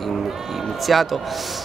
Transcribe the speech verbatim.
iniziato